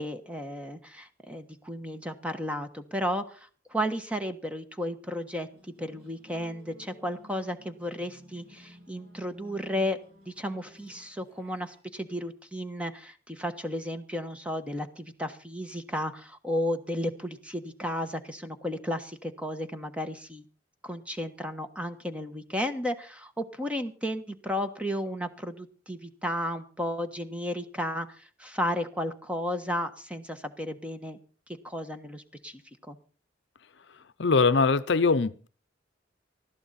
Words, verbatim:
ehm, ehm, di cui mi hai già parlato, però quali sarebbero i tuoi progetti per il weekend? C'è qualcosa che vorresti introdurre, diciamo fisso, come una specie di routine? Ti faccio l'esempio, non so, dell'attività fisica o delle pulizie di casa, che sono quelle classiche cose che magari si concentrano anche nel weekend, oppure intendi proprio una produttività un po' generica, fare qualcosa senza sapere bene che cosa nello specifico? Allora, no, in realtà io ho un